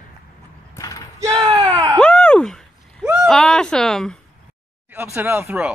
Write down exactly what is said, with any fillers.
Yeah! Woo! Woo! Awesome. Upside down throw.